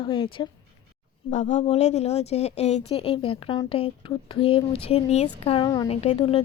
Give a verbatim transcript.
হয়েছে। বাবা বলে দিল যে এই যে এই ব্যাকগ্রাউন্ডটা একটু ধুয়ে মুছে নিস, কারণ অনেকটাই ধুলো